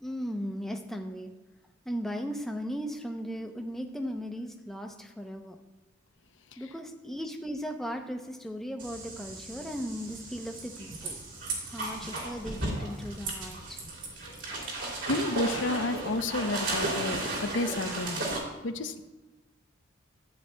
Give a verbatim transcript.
Mm, yes, Tanvi. And buying souvenirs from there would make the memories last forever. Because each piece of art tells a story about the culture and the skill of the people. How much effort they put into the art. In Bosra, I've also read about the Fateh Sagan, which is